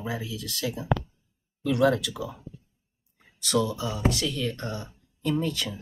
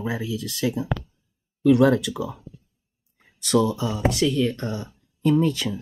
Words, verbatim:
Write it here just a second. We're ready to go. So uh, see here, uh, emissions.